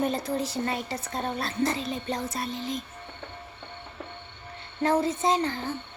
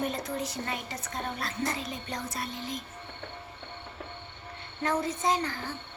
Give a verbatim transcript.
मला थोडीशी नाईटच करावं लागणार आहे. ब्लाऊज आलेले नवरीच आहे ना.